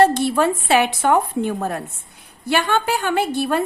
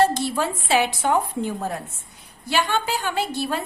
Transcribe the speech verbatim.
Given sets of numerals. यहाँ पे हमें गिवन